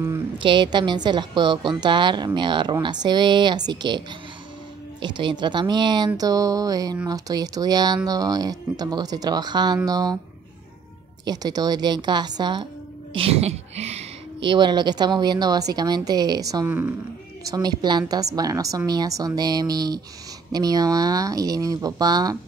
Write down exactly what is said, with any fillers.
que también se las puedo contar. Me agarró una A C V, así que estoy en tratamiento, eh, no estoy estudiando, eh, tampoco estoy trabajando y estoy todo el día en casa. Y bueno, lo que estamos viendo básicamente son, son mis plantas. Bueno, no son mías, son de mi, de mi mamá y de mi papá.